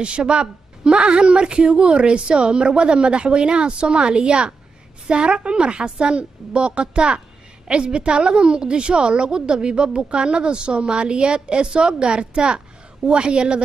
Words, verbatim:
الشباب ما ahan markii ugu horeyso marwada madaxweynaha Soomaaliya Sahra Cumar Xasan booqata cisbitaalada Muqdisho lagu dabiibo bukaanada Soomaaliyeed ee soo gaarta waxyeelada